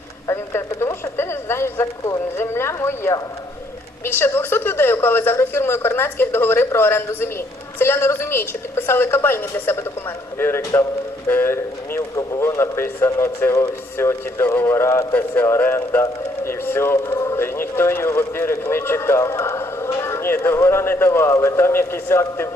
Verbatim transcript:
А він каже, тому що ти не знаєш закон, земля моя. Більше двохсот людей уклали з агрофірмою Корнацьких договори про оренду землі. Селяни розуміють, що підписали кабальні для себе документи. Вірик, там е, мілко було написано, цього все, ті договори, та це оренда і все. І ніхто його, во-первых, не читав. Ні, договори не давали, там якісь акти